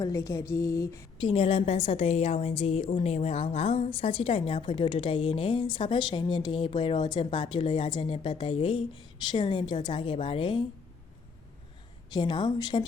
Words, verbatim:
လေခဲ့ပြီးပြည်နယ်လမ်းပန်းဆက်တဲ့ရာဝန်ကြီးဦးနေဝင်းအောင်ကစာကြည့်တိုက်များဖွံ့ဖြိုးတိုးတက်ရေးနဲ့စာဖတ်ရှင်မြင့်တင်ရေးပွဲတော်ကျင်းပပြုလုပ်ရခြင်းနဲ့ပတ်သက်၍ရှင်းလင်းပြောကြားခဲ့ပါတယ်။ယင်းနောက်ရှမ်း